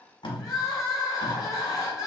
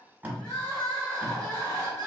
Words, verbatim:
(no speech)